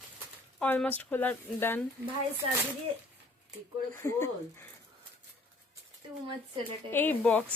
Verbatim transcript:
Almost খোলা ডান। ভাই সাজিয়ে ঠিক করে খোল। তোমার ছেলেটা এই বক্স